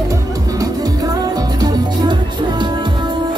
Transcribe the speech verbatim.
(no speech)